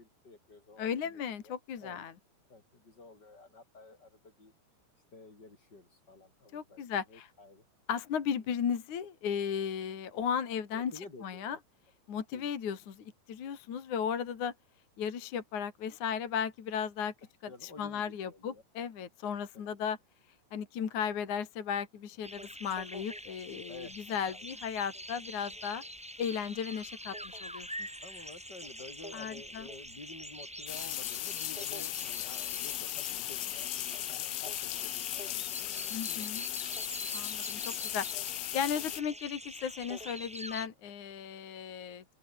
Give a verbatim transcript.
birlikte yapıyoruz o Öyle mi? güreşleri. Çok Evet, güzel. evet, güzel oluyor yani. Hatta arada bir, işte, yarışıyoruz falan Çok tavuklar güzel. için vs. Aslında birbirinizi, eee, o an evden Motive de ediyoruz. çıkmaya Hı motive hı. ediyorsunuz, ittiriyorsunuz ve o arada da yarış yaparak vs. belki biraz daha Tabii küçük canım, o da bir atışmalar güzel yapıp oluyor. Evet, Tabii, tabii. sonrasında da, hani, kim kaybederse belki bir şeyler ısmarlayıp, eee, Evet. güzel bir hayata biraz daha eğlence ve neşe katmış oluyorsunuz. Tam olarak öyle. Böyle, hani, Harika. eee, birimiz motive olmadığında diğerinin, hani, "A, neyse hadi gidelim ya, biz de gidelim." falan Hı hı. Anladım, çok güzel. Yani özetlemek gerekirse senin söylediğinden, eee